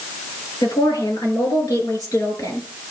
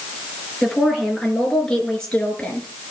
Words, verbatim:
Before him a noble gateway stood open.